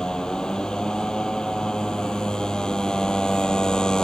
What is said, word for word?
(no speech)